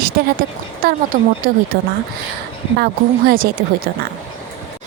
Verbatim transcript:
ফাঁসিদের হাতে কুত্তার মতো মরতে হইতো না বা গুম হয়ে যেতে হইতো না।